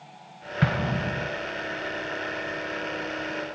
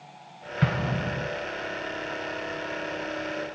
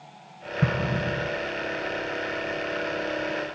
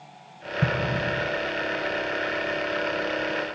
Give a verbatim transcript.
(no speech)